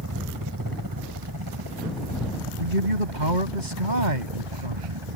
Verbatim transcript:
give you the power of the sky.